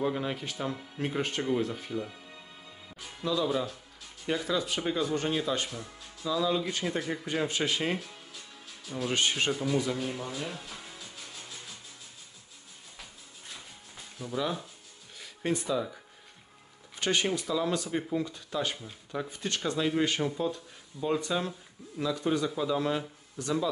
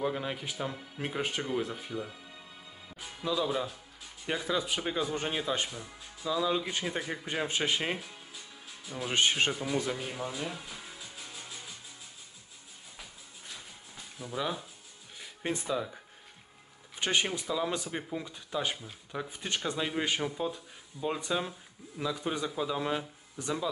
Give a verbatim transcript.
Uwaga na jakieś tam mikroszczegóły za chwilę. No dobra, jak teraz przebiega złożenie taśmy? No analogicznie, tak jak powiedziałem wcześniej, no może ściszę tą muzę minimalnie. Dobra, więc tak, wcześniej ustalamy sobie punkt taśmy, tak? Wtyczka znajduje się pod bolcem, na który zakładamy zębatkę.